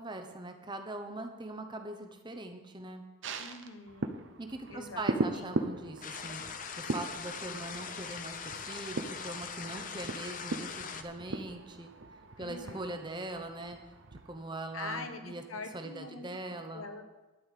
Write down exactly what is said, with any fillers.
conversa, né, cada uma tem uma cabeça diferente, né. Uhum. E que que teus pais Exatamente. achavam disso, assim, do fato da tua irmã não querer mais ter filho, que foi uma que não quer mesmo decididamente, pela escolha Uhum. dela, né, de como ela Ai, eles via a torcem sexualidade muito dela?